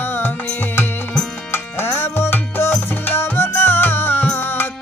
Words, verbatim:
আমি